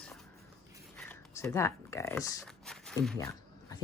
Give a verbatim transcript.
So that goes in here.